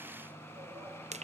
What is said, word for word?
(no speech)